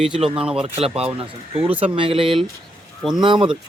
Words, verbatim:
ബീച്ചിലൊന്നാണ് Varkala പാവനാശം. Tourism മേഖലയിൽ ഒന്നാമത്